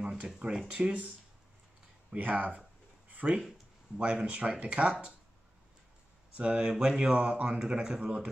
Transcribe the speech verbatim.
On to grade twos, we have three, Wyvern Strike Dukat. So when you're on Dragonic Overlord